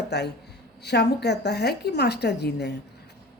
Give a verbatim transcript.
बताई। शामू कहता है कि मास्टर जी ने।